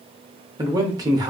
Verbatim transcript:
And when King